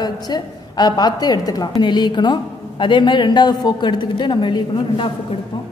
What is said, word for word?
வச்சு அதை பார்த்து எடுத்துக்கலாம். எழுதிக்கணும். அதே மாதிரி ரெண்டாவது ஃபோக்கு எடுத்துக்கிட்டு நம்ம எழுதிக்கணும். ரெண்டாவது ஃபோக்கு எடுப்போம்.